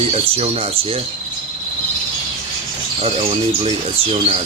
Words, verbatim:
achievna che ar awani blai achievna